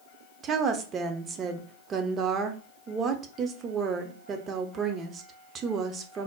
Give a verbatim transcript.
"Tell us then," said Gundhar, "what is the word that thou bringest to us from